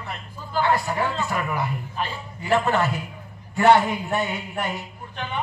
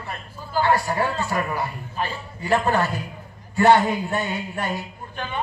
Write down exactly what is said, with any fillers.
सगळ्यांना तिसरा डोळा आहे, हिला पण आहे, तिला आहे, हिला आहे, हिला आहे.